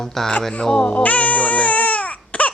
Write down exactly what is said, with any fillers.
น้ำตาเป็นโอ้เป็นหยดเลย